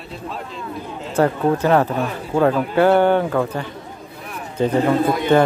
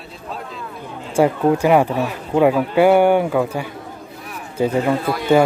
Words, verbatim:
cha cú thế nào thế nào cú lại còn cơn cầu cha chạy chạy còn tụt